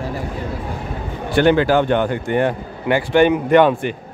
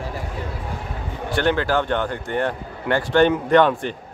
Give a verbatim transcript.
चलें बेटा, आप जा सकते हैं, नेक्स्ट टाइम ध्यान से।